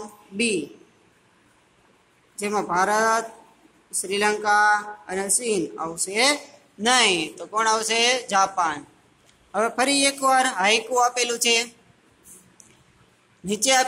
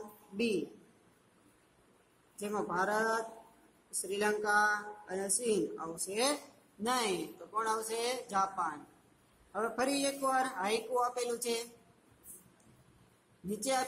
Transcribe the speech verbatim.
બી, જેમાં ભારત, શ્રીલંકા અને ચીન આવશે નહીં. તો કોણ આવશે? જાપાન. હવે ફરી એકવાર હાઈકુ આપેલું છે. નીચે